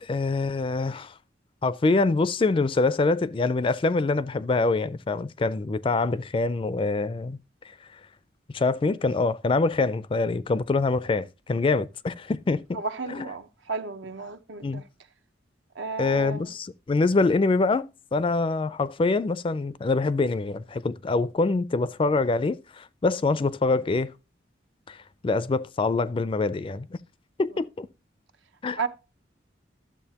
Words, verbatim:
آه حرفيا بصي، من المسلسلات يعني من الافلام اللي انا بحبها قوي يعني، فاهم انت، كان بتاع عامر خان ومش عارف مين كان، اه كان عامر خان يعني، كان بطولة عامر خان، كان جامد. هو حلو، اه حلو بيموت من مم. الضحك. آه آه بص، بالنسبة للانمي بقى، فانا حرفيا مثلا انا بحب انمي يعني، كنت او كنت بتفرج عليه، بس ما كنتش بتفرج ايه لاسباب تتعلق بالمبادئ يعني.